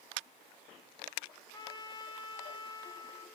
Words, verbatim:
(no speech)